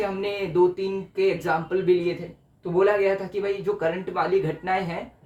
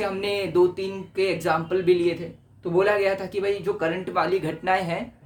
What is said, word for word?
हमने दो तीन के एग्जाम्पल भी लिए थे, तो बोला गया था कि भाई जो करंट वाली घटनाएं हैं